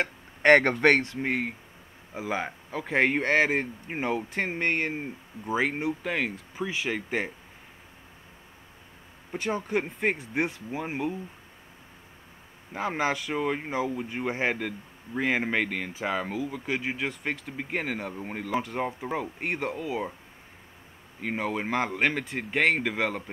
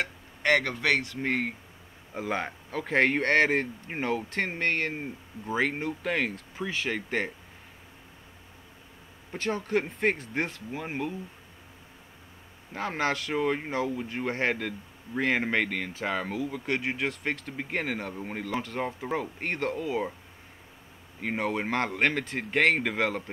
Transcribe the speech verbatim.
aggravates me a lot. Okay, you added, you know, ten million great new things. Appreciate that. But y'all couldn't fix this one move? Now, I'm not sure, you know, would you have had to reanimate the entire move, or could you just fix the beginning of it when he launches off the rope? Either or, you know, in my limited game developer